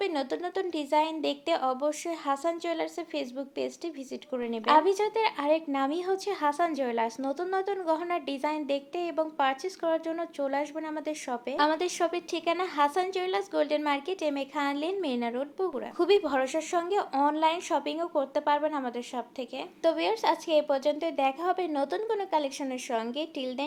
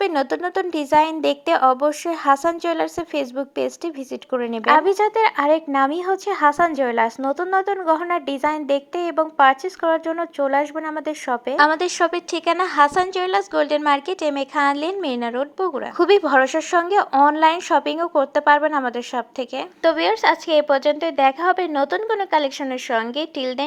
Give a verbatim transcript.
নতুন নতুন ডিজাইন দেখতে অবশ্যই হাসান জুয়েলার্সের ফেসবুক পেজটি ভিজিট করে নেবেন। আভিজাতের আরেক নামই হচ্ছে হাসান জুয়েলার্স। নতুন নতুন গহনার ডিজাইন দেখতে এবং পারচেস করার জন্য চলে আসবেন আমাদের শপে। আমাদের শপের ঠিকানা Hasan jewellers, golden market, M A Khan lane, Marina road, Bogura. খুবই ভরসার সঙ্গে অনলাইন শপিংও করতে পারবেন আমাদের শপ থেকে। তো ভিউয়ার্স, আজকে এই পর্যন্ত। দেখা হবে নতুন কোনো কালেকশনের সঙ্গে। Till then